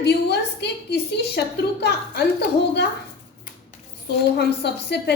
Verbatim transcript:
Viewers के किसी शत्रु का अंत होगा। तो हम सबसे पहले